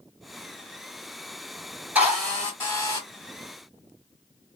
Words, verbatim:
(no speech)